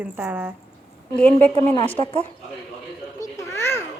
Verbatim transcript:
ತಿಂತಾಳ. ಏನು ಬೇಕಮ್ಮಿ ನಾಷ್ಟಕ್ಕೆ?